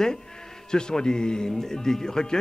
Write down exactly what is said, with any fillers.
Ce sont des, des recueils